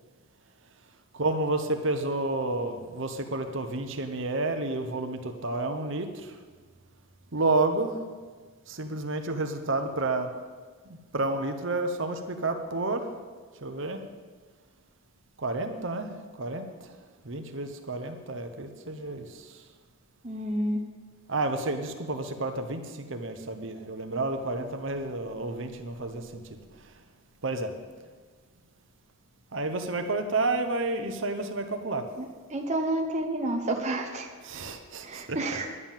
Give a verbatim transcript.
Como você pesou, você coletou vinte mililitros e o volume total é um litro, logo, simplesmente o resultado para um litro é só multiplicar por, deixa eu ver, quarenta, né? quarenta, vinte vezes quarenta, eu acredito que seja isso. Hum. Ah, você, desculpa, você coleta vinte e cinco mililitros, sabia? Eu lembrava do quarenta, mas o vinte não fazia sentido. Pois é. Aí você vai coletar e vai, isso aí você vai calcular. Então não entendi não, essa parte.